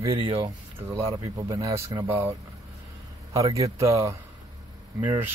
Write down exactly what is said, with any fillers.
video because a lot of people have been asking about how to get the mirror